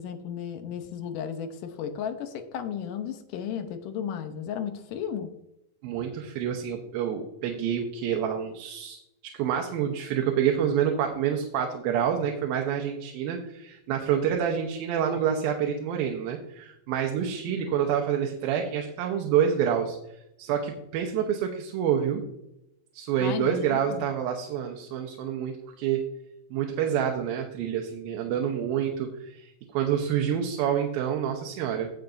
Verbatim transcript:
exemplo, ne- nesses lugares aí que você foi? Claro que eu sei que caminhando esquenta e tudo mais, mas era muito frio? Muito frio, assim, eu, eu peguei o que lá uns. Acho que o máximo de frio que eu peguei foi uns menos quatro, menos quatro graus, né? Que foi mais na Argentina. Na fronteira da Argentina é lá no glaciar Perito Moreno, né? Mas no Chile, quando eu tava fazendo esse trekking, acho que tava uns dois graus. Só que pensa numa pessoa que suou, viu? Suei Ai, dois graus e imagino. tava lá suando, suando, suando muito, porque muito pesado, né? A trilha, assim, andando muito. E quando surgiu um sol, então, nossa senhora.